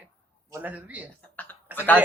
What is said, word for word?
Wala sa sabi eh.